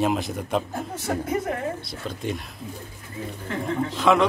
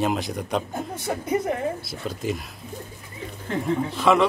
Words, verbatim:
masih tetap seperti ini.